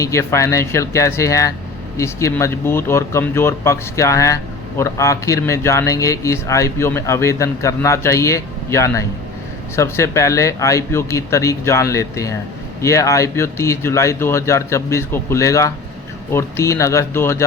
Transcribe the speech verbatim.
के फाइनेंशियल कैसे हैं, इसकी मजबूत और कमज़ोर पक्ष क्या हैं, और आखिर में जानेंगे इस आईपीओ में आवेदन करना चाहिए या नहीं। सबसे पहले आईपीओ की तारीख जान लेते हैं। यह आईपीओ तीस जुलाई दो हज़ार छब्बीस को खुलेगा और तीन अगस्त दो हज़ार